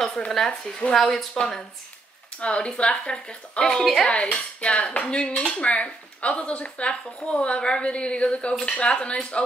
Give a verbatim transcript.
Over relaties. Hoe hou je het spannend? Oh, die vraag krijg ik echt altijd. Ja, nu niet, maar altijd als ik vraag van, goh, waar willen jullie dat ik over praat? En dan is het altijd